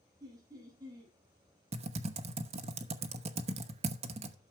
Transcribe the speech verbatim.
(no speech)